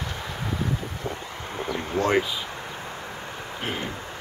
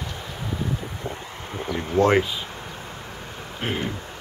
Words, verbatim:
White.